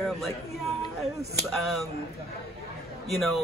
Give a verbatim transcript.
I'm like, yes. Um, you know,